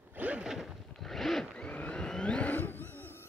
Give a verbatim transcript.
(no speech)